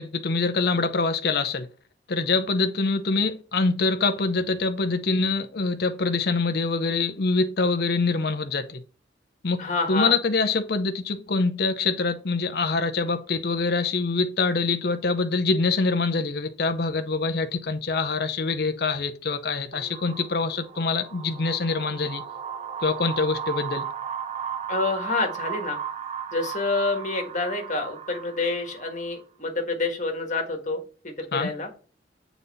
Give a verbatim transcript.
की तुम्ही जर का लांबडा प्रवास केला असेल, तर ज्या पद्धतीनं तुम्ही अंतर कापत जाता त्या पद्धतीनं अ, त्या प्रदेशांमध्ये वगैरे विविधता वगैरे निर्माण होत जाते. मग हां, तुम्हाला हां. कधी अशा पद्धतीची कोणत्या क्षेत्रात म्हणजे आहाराच्या बाबतीत वगैरे अशी विविधता आढळली किंवा त्याबद्दल जिज्ञासा निर्माण झाली का? की त्या भागात बाबा ह्या ठिकाणचे आहार असे वेगळे का आहेत किंवा काय आहेत? अशी कोणती प्रवासात तुम्हाला जिज्ञासा निर्माण झाली किंवा कोणत्या गोष्टीबद्दल? अ, हां, झाले ना. जसं मी एकदा नाही का उत्तर प्रदेश आणि मध्य प्रदेशवरनं जात होतो तिथे हां, फिरायला.